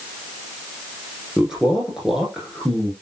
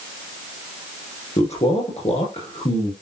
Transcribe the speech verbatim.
So twelve o'clock, who